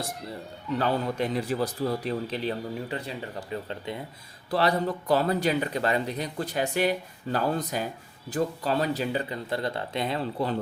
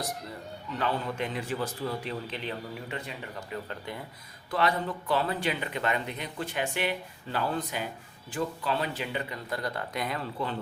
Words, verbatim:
Noun होते हैं, निर्जीव वस्तु होती है, उनके लिए हम लोग न्यूट्रल जेंडर का प्रयोग करते हैं। तो आज हम लोग कॉमन जेंडर के बारे में देखें। कुछ ऐसे नाउन्स हैं जो कॉमन जेंडर के अंतर्गत आते हैं, उनको हम